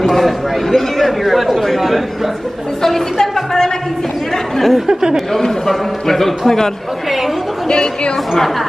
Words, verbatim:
Se solicita el papá de la quinceañera. Oh my god. Okay, thank you.